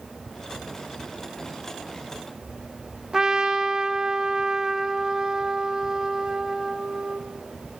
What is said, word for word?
(no speech)